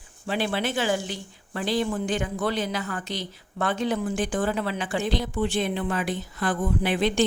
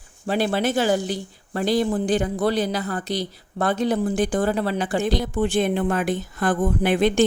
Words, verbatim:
ಮನೆ ಮನೆಗಳಲ್ಲಿ ಮನೆಯ ಮುಂದೆ ರಂಗೋಲಿಯನ್ನು ಹಾಕಿ ಬಾಗಿಲ ಮುಂದೆ ತೋರಣವನ್ನು ಕಟ್ಟಿ ಪೂಜೆಯನ್ನು ಮಾಡಿ ಹಾಗೂ ನೈವೇದ್ಯ